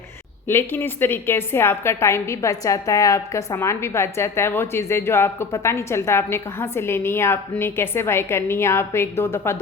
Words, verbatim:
लेकिन इस तरीके से आपका टाइम भी बच जाता है, आपका सामान भी बच जाता है। वो चीज़ें जो आपको पता नहीं चलता आपने कहाँ से लेनी है, आपने कैसे बाय करनी है, आप एक दो दफ़ा